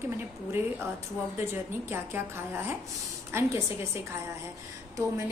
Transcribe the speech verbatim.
कि मैंने पूरे थ्रू आउट द जर्नी क्या क्या खाया है एंड कैसे कैसे खाया है। तो मैंने